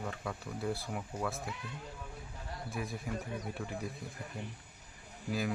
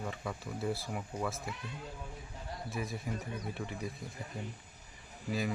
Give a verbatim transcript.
বরকাতুহু দেশ ও প্রবাস থেকে যে যেখান থেকে ভিডিওটি দেখে থাকেন নিয়মিত